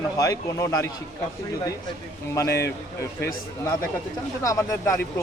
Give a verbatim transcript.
হয় কোনো নারী শিক্ষার্থী যদি মানে ফেস না দেখাতে চান, সেটা আমাদের নারী